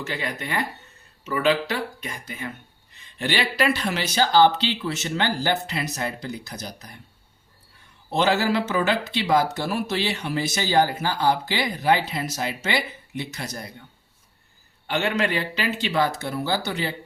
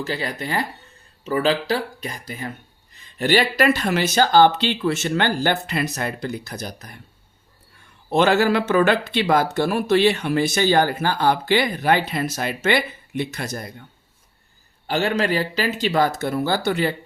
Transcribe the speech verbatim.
क्या कहते हैं, प्रोडक्ट कहते हैं। रिएक्टेंट हमेशा आपकी इक्वेशन में लेफ्ट हैंड साइड पे लिखा जाता है, और अगर मैं प्रोडक्ट की बात करूं तो ये हमेशा याद रखना आपके राइट हैंड साइड पे लिखा जाएगा। अगर मैं रिएक्टेंट की बात करूंगा तो रिएक्टेंट